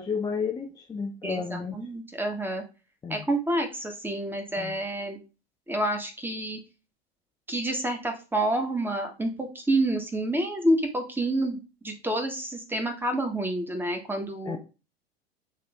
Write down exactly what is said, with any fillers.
de uma elite, né, provavelmente. Exatamente, aham. É É. complexo, assim, mas, É. eh, eu acho que que de certa forma, um pouquinho, assim, mesmo que pouquinho, de todo esse sistema acaba ruindo, né, É. quando